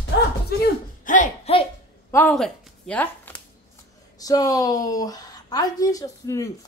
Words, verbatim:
Ah, what's with you? Hey, hey. Well, okay, yeah. So I just assumed